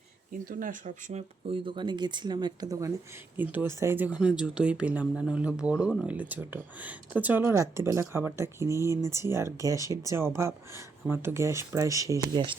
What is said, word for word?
কিন্তু না সবসময় ওই দোকানে গেছিলাম একটা দোকানে, কিন্তু ওর সাইজে কোনো জুতোই পেলাম না, নইলে বড়ো নইলে ছোটো। তো চলো রাত্রিবেলা খাবারটা কিনেই এনেছি। আর গ্যাসের যা অভাব, আমার তো গ্যাস প্রায় শেষ, গ্যাস